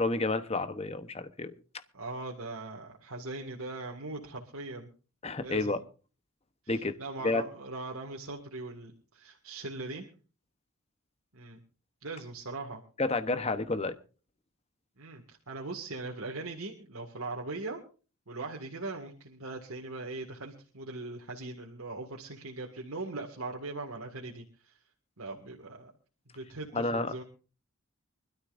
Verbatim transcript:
رامي جمال في العربية ومش عارف ايه. اه ده حزيني ده موت حرفيا. ايه لازم. بقى؟ ليه كده لا مع جاي؟ را- را- رامي صبري والشلة دي. مم. لازم الصراحة. جت على الجرح عليك ولا ايه؟ مم. انا بص يعني في الاغاني دي لو في العربية ولوحدي كده ممكن بقى تلاقيني بقى ايه دخلت في مود الحزين اللي هو اوفر سينكينج قبل النوم. لا في العربية بقى مع الاغاني دي لا بيبقى بتهد في انا الزون.